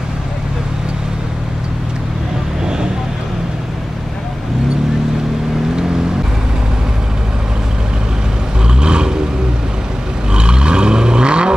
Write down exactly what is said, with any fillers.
(no speech)